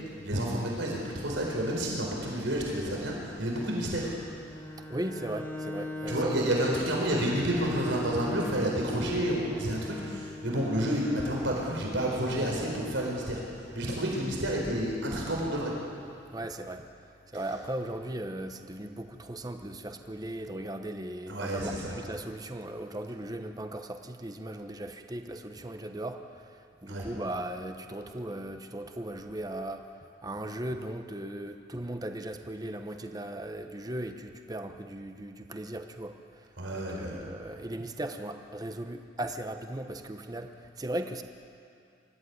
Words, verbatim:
Les enfants maintenant, ils n'aiment plus trop ça, tu vois, même si dans tout le village, tu les as bien, il y avait beaucoup de mystères. Oui, c'est vrai, c'est vrai. Tu vois, il y avait un truc avant, il y avait une épée dans un, dans un mur, il fallait la décrocher, c'est un truc. Mais bon, le jeu, il m'a tellement pas plu, j'ai pas accroché assez pour faire les mystères. Mais j'ai trouvé que le mystère était intriguant pour de vrai. Ouais, c'est vrai. C'est vrai. Après, aujourd'hui, euh, c'est devenu beaucoup trop simple de se faire spoiler et de regarder les... Ouais, la, la solution. Euh, aujourd'hui, le jeu n'est même pas encore sorti, que les images ont déjà fuité, que la solution est déjà dehors. Du ouais. coup, bah, tu, te retrouves, euh, tu te retrouves à jouer à, à un jeu dont euh, tout le monde a déjà spoilé la moitié de la, du jeu et tu, tu perds un peu du, du, du plaisir, tu vois. Ouais. Euh, et les mystères sont résolus assez rapidement parce qu'au final, c'est vrai que